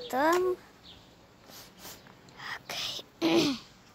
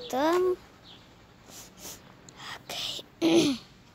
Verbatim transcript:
bottom. Okay.